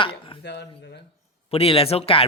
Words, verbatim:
พอดีแหละสงกรานต์